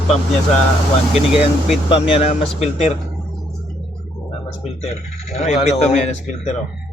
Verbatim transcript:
pump niya sa one. Kini ang pit pump niya na mas filter. Na mas filter. Ang pit pump niya na mas filter oh.